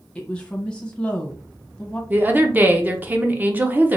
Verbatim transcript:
It was from Missus Lowe. The, what? The other day there came an angel hither.